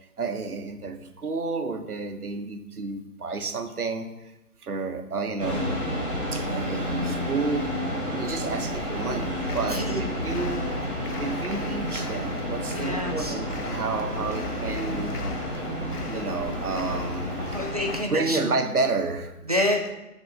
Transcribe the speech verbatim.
uh, in their school, or they, they need to buy something for uh, you know uh, school. They're just asking for money. But if you if you teach them what's Yes. important, how how it can you know um, How they can bring your achieve life better. that